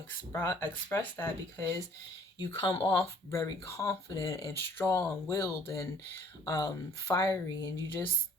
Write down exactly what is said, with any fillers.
express express that because you come off very confident and strong-willed and um, fiery, and you just